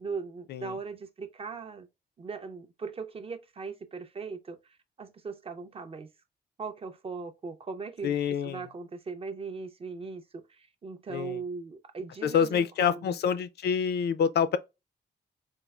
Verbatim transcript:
No na Sim. hora de explicar, na porque eu queria que saísse perfeito, as pessoas ficavam: "Tá, mas qual que é o foco? Como é que isso vai Sim. acontecer? Mas e isso e isso?". Sim. Então, As de pessoas vez em meio que tinham a quando função de te botar o pé